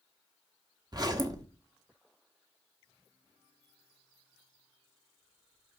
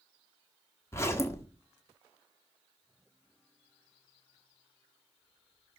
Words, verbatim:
(no speech)